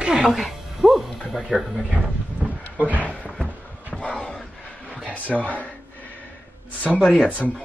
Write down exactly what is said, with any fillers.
Okay. Woo. Come back here, come back here. Okay. Wow. Okay, so somebody at some point